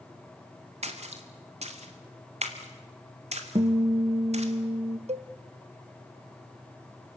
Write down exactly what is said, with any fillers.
(no speech)